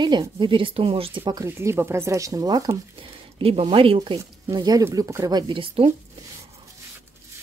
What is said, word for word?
Вы бересту можете покрыть либо прозрачным лаком, либо морилкой. Но я люблю покрывать бересту